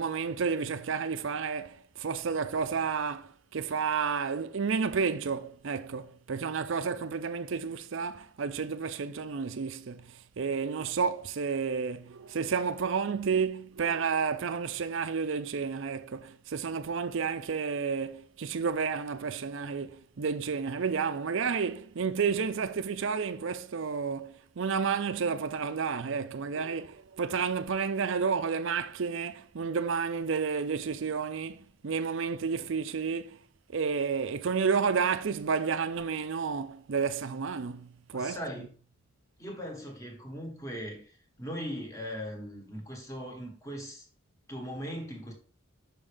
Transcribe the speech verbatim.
momento devi cercare di fare forse la cosa che fa il meno peggio, ecco, perché una cosa completamente giusta al cento per cento non esiste. E non so se, se siamo pronti per, per uno scenario del genere, ecco, se sono pronti anche chi ci governa per scenari del genere. Vediamo, magari l'intelligenza artificiale in questo una mano ce la potrà dare, ecco, magari potranno prendere loro, le macchine, un domani delle decisioni nei momenti difficili e, e con i loro dati sbaglieranno meno dell'essere umano. Può essere? Sai, io penso che comunque noi ehm, in questo, in questo momento, in questo